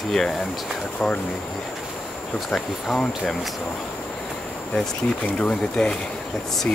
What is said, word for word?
here, and accordingly he looks like he found him, so they're sleeping during the day. Let's see.